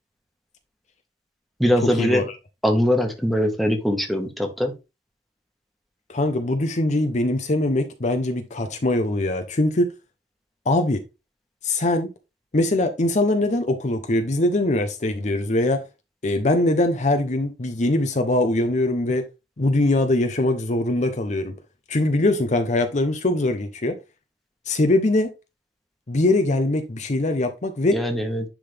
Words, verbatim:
Biraz da Çok iyi bu böyle arada. anılar hakkında vesaire konuşuyorum kitapta. Kanka bu düşünceyi benimsememek bence bir kaçma yolu ya. Çünkü abi sen mesela insanlar neden okul okuyor? Biz neden üniversiteye gidiyoruz? Veya e, ben neden her gün bir yeni bir sabaha uyanıyorum ve bu dünyada yaşamak zorunda kalıyorum? Çünkü biliyorsun kanka hayatlarımız çok zor geçiyor. Sebebi ne? Bir yere gelmek, bir şeyler yapmak ve Yani evet.